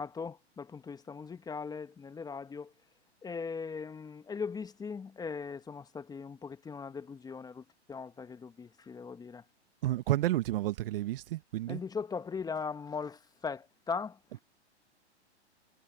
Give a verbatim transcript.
dal punto di vista musicale nelle radio e, mm, e li ho visti e sono stati un pochettino una delusione l'ultima volta che li ho visti, devo dire. Eh, Quando è l'ultima volta che li hai visti? È il Quindi? diciotto aprile a Molfetta